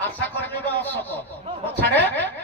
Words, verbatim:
आशा कर्मी व अशोक छाड़े